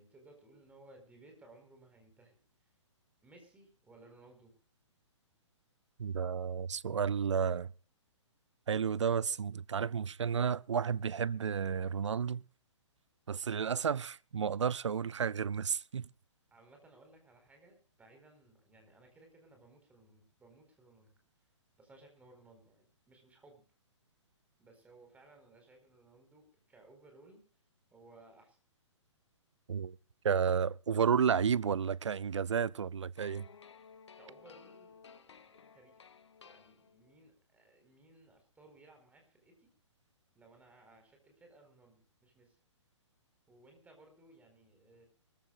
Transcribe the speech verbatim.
تقدر تقول ان هو ديبيت عمره ما هينتهي، ميسي ولا رونالدو؟ ده سؤال حلو ده، بس انت عارف المشكلة ان انا واحد بيحب رونالدو، بس للأسف ما اقدرش اقول حاجة غير ميسي. عامة اقول لك على حاجة بعيدا، يعني انا كده كده انا بموت في رونالدو، بموت في رونالدو، بس انا شايف ان هو رونالدو عادي، مش مش حب، بس هو فعلا انا شايف ان رونالدو كاوفرول هو احسن. كأوفرول لعيب ولا كإنجازات ولا كإيه؟ كاوفرول تاريخ، يعني مين مين اختاره يلعب معايا في فرقتي لو انا هشكل فرقة؟ رونالدو مش ميسي. وانت برضو يعني